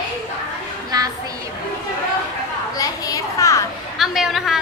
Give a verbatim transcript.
นาซีมและเฮดค่ะอัมเบลนะคะ